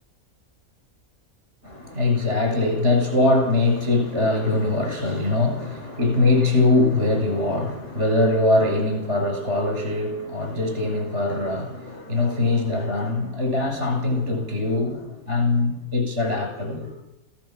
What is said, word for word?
Exactly. That's what makes it uh, universal, you know. It meets you where you are, whether you are aiming for a scholarship or just aiming for, uh, you know, finish that run. It has something to give and it's adaptable.